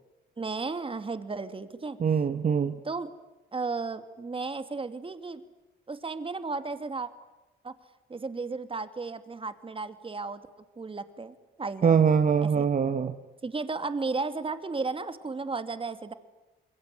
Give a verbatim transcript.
मैं head girl थी, ठीक है। हम्म हम्म तो अ, मैं ऐसे करती थी कि उस टाइम पे ना बहुत ऐसे था, जैसे ब्लेजर उतार के अपने हाथ में डाल के आओ तो कूल लगते हैं, काइंड हाँ ऑफ हाँ हाँ हाँ ऐसे। हाँ हाँ। ठीक है, तो अब मेरा ऐसा था कि मेरा ना स्कूल में बहुत ज्यादा ऐसे था